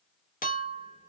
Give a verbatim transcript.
(no speech)